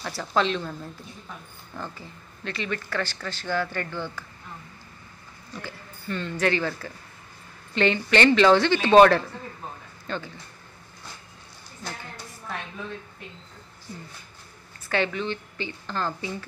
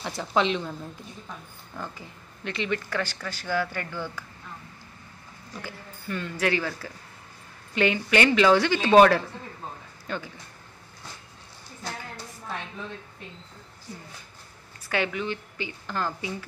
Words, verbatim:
అచ్చా పళ్ళు ma'am okay little bit crush క్రష్గా thread work okay zari work plain plain blouse with border okay sky blue with pink sky blue with pink